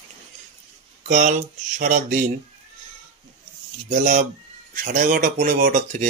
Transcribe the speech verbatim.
কাল সারা দিন বেলা সাড়ে এগারোটা পৌনে বারোটার থেকে